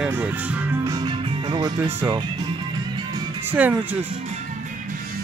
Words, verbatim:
Sandwich. I wonder what they sell. Sandwiches.